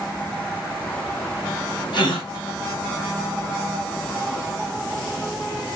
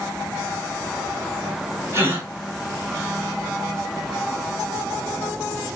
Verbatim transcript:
(no speech)